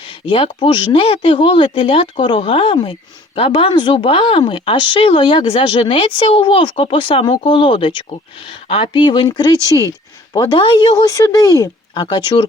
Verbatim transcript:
Як пужнете голе телятко рогами, кабан зубами, а шило як заженеться у вовка по саму колодочку, а півень кричить: «Подай його сюди!» А качур